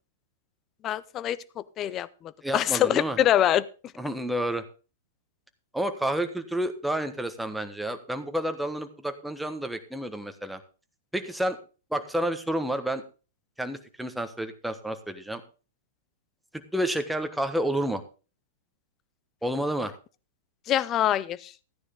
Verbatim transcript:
Ben sana hiç kokteyl yapmadım. Ben sana Yapmadın, değil hep mi? bira verdim. Doğru. Ama kahve kültürü daha enteresan bence ya. Ben bu kadar dallanıp budaklanacağını da beklemiyordum mesela. Peki sen, bak sana bir sorum var. Ben kendi fikrimi sen söyledikten sonra söyleyeceğim. Sütlü ve şekerli kahve olur mu? Olmalı mı? Ce hayır.